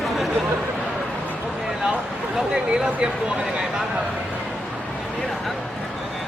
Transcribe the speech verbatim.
โอเคแล้วแล้วเพลงนี้เราเตรียมตัวกันยังไงบ้างครับนี่เหรอครับ